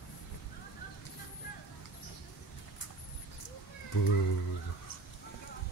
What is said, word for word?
Boo.